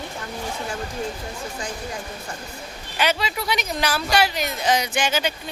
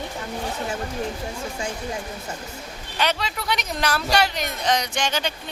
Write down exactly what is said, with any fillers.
আমি শিলাবতী ওয়েলফেয়ার সোসাইটির একজন সদস্য। একবার একটুখানি নামটার জায়গাটা